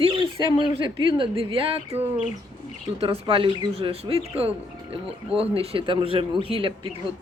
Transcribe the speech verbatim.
Сілися ми вже пів на дев'яту, тут розпалюють дуже швидко, вогнище, там вже вугілля підготовлено.